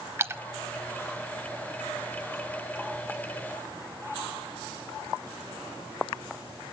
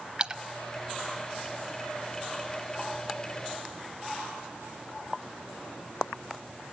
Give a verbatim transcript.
(no speech)